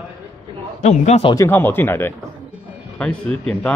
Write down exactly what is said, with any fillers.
哎，我们刚扫健康宝进来的，开始点单。